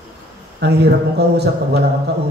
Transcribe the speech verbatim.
Ang hirap mong kausap pag wala kang kausap.